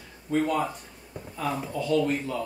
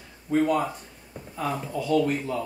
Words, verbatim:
We want um, a whole wheat loaf.